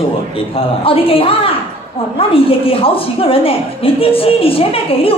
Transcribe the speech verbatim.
我给他了。哦，你给他啊？哦，那你也给好几个人呢。你第七，你前面给六。